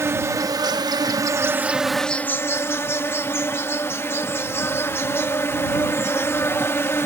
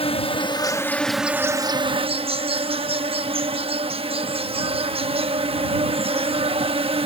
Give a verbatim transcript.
(no speech)